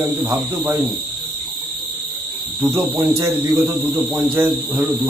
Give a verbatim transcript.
আমি তো ভাবতেও পারিনি দুটো পঞ্চায়েত বিগত দুটো পঞ্চায়েত হলো